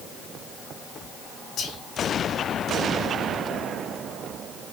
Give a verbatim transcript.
T.